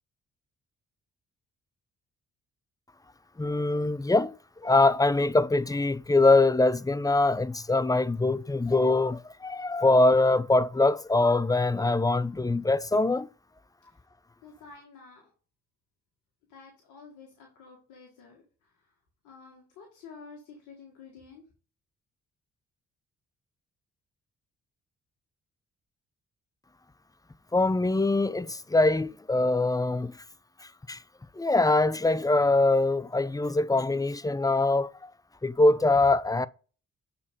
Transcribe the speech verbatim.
Mm, yeah, uh, I make a pretty killer lasagna. It's uh, my go-to go for uh, potlucks or when I want to impress someone. Lasagna, that's always a crowd pleaser. Um, what's your secret ingredient? For me, it's like um, yeah, it's like uh, I use a combination of ricotta and